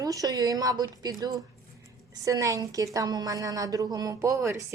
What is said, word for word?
Рушую і, мабуть, піду синенькі, там у мене на другому поверсі.